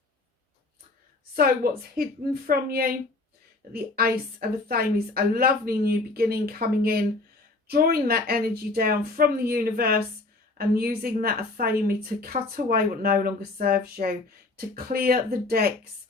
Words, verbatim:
So what's hidden from you? The Ace of Athames, a lovely new beginning coming in, drawing that energy down from the universe and using that Athame to cut away what no longer serves you, to clear the decks